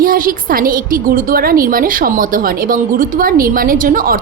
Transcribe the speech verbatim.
ঐতিহাসিক স্থানে একটি গুরুদ্বারা নির্মাণে সম্মত হন এবং গুরুদ্বার নির্মাণের জন্য